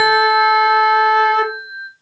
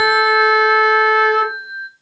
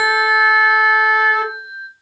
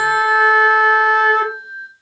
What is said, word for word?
(no speech)